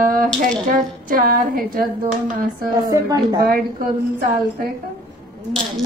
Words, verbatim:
ह्याच्यात चार ह्याच्यात दोन असं डिवाइड करून चालतंय का?